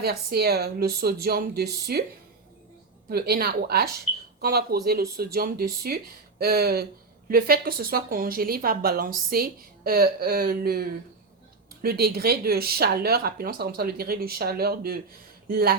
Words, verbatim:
verser euh, le sodium dessus, le N A O H. Quand on va poser le sodium dessus, euh, le fait que ce soit congelé va balancer euh, euh, le, le degré de chaleur, appelons ça comme ça, le degré de chaleur de la